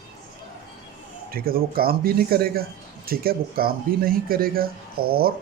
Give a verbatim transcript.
ठीक है, तो वो काम भी नहीं करेगा। ठीक है, वो काम भी नहीं करेगा और